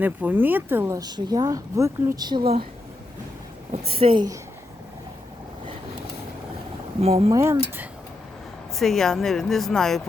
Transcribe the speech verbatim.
Не помітила, що я виключила оцей момент. Це я не, не знаю,